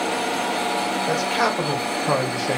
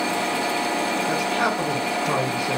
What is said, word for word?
That's capital, trying to say.